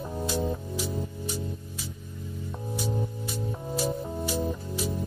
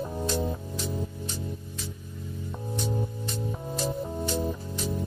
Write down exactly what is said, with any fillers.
(no speech)